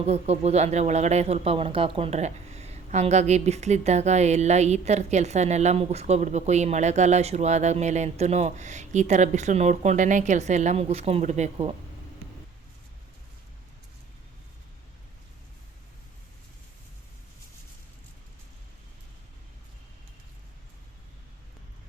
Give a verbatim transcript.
ಒಣಗಿಸ್ಕೋಬೋದು, ಅಂದರೆ ಒಳಗಡೆ ಸ್ವಲ್ಪ ಒಣಗಾಕೊಂಡ್ರೆ. ಹಾಗಾಗಿ ಬಿಸಿಲಿದ್ದಾಗ ಎಲ್ಲ ಈ ಥರದ ಕೆಲಸನೆಲ್ಲ ಮುಗಿಸ್ಕೊಬಿಡ್ಬೇಕು. ಈ ಮಳೆಗಾಲ ಶುರು ಆದಾಗ ಮೇಲೆ ಅಂತೂ ಈ ಥರ ಬಿಸಿಲು ನೋಡ್ಕೊಂಡೇ ಕೆಲಸ ಎಲ್ಲ ಮುಗಿಸ್ಕೊಂಡ್ಬಿಡ್ಬೇಕು.